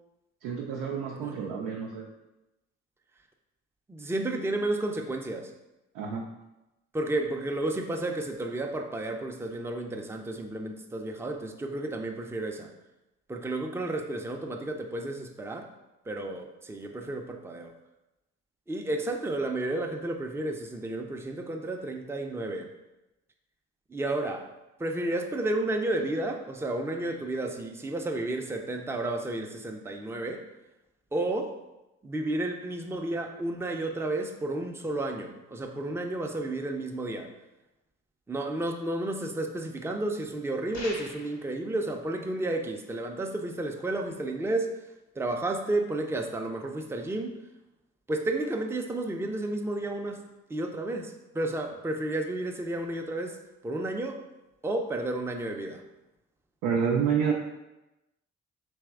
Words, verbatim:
Siento que es algo más controlable, no sé. Siento que tiene menos consecuencias. Ajá. Porque, porque luego sí pasa que se te olvida parpadear porque estás viendo algo interesante o simplemente estás viajado. Entonces yo creo que también prefiero esa. Porque luego con la respiración automática te puedes desesperar. Pero sí, yo prefiero parpadeo. Y exacto, la mayoría de la gente lo prefiere, sesenta y uno por ciento contra treinta y nueve por ciento. Y ahora, ¿preferirías perder un año de vida? O sea, un año de tu vida, si, si ibas a vivir setenta, ahora vas a vivir sesenta y nueve. O vivir el mismo día una y otra vez por un solo año. O sea, por un año vas a vivir el mismo día. No, no, no nos está especificando si es un día horrible, si es un día increíble. O sea, ponle que un día X, te levantaste, fuiste a la escuela, fuiste al inglés, trabajaste, ponle que hasta a lo mejor fuiste al gym. Pues técnicamente ya estamos viviendo ese mismo día una y otra vez. Pero, o sea, ¿preferirías vivir ese día una y otra vez por un año o perder un año de vida? Perder un año